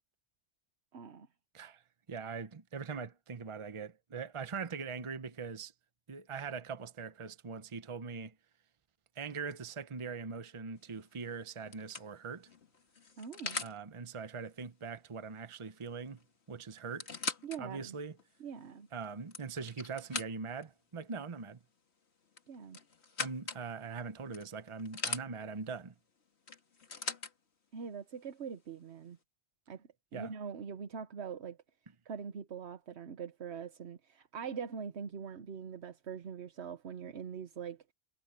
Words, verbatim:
Mm. Yeah, I every time I think about it, I get I try not to get angry because I had a couples therapist once. He told me anger is the secondary emotion to fear, sadness, or hurt. Oh, Um, and so I try to think back to what I'm actually feeling, which is hurt, yeah, obviously. yeah, Um, and so she keeps asking me, "Are you mad?" I'm like, "No, I'm not mad. yeah. I'm, uh, and I haven't told her this. Like, I'm I'm not mad. I'm done." Hey, that's a good way to be, man. I, th- you Yeah. know, yeah, we talk about like cutting people off that aren't good for us, and I definitely think you weren't being the best version of yourself when you're in these like